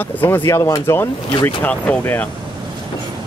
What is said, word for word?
As long as the other one's on, your rig can't fall down.